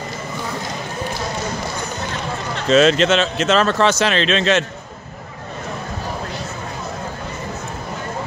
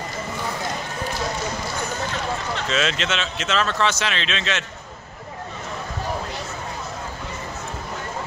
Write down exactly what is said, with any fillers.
Good. Get that, get that arm across center. You're doing good.